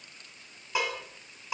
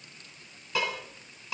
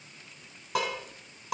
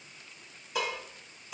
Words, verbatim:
(no speech)